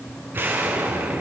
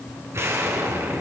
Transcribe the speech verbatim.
(no speech)